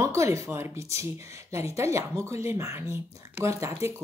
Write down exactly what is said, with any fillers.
Con le forbici, la ritagliamo con le mani. Guardate come